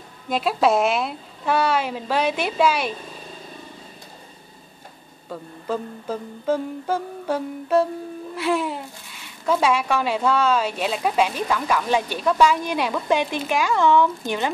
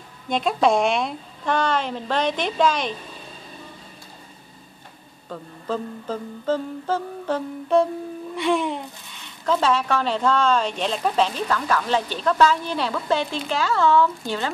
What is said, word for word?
Nha các bạn. Thôi mình bơi tiếp đây. Bum bum bum bum bum bum bum. Có ba con này thôi. Vậy là các bạn biết tổng cộng là chỉ có bao nhiêu nàng búp bê tiên cá không? Nhiều lắm.